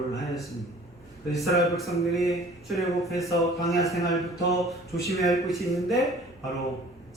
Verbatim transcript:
하였습니다. 이스라엘 백성들이 출애굽해서 광야 생활부터 조심해야 할 것이 있는데 바로